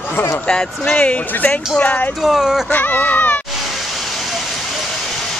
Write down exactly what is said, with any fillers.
That's me. Thanks, guys.